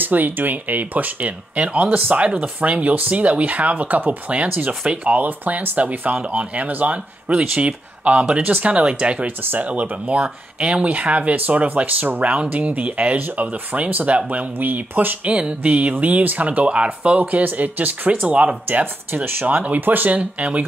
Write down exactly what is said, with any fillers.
basically doing a push in. And on the side of the frame, you'll see that we have a couple plants. These are fake olive plants that we found on Amazon, really cheap. Um, but it just kind of like decorates the set a little bit more. And we have it sort of like surrounding the edge of the frame so that when we push in, the leaves kind of go out of focus. It just creates a lot of depth to the shot. And we push in and we go